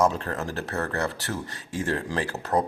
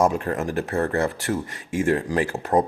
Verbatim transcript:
obligatory under the paragraph two, either make appropriate